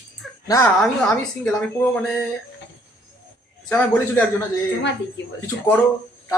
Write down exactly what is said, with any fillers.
না আমি আমি সিঙ্গেল, আমি পুরো মানে আমি বলেছিল একজন যে কিছু করো